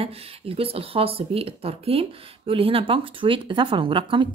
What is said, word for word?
الجزء الخاص بالترقيم. بيقول لي هنا punctuate the following. رقم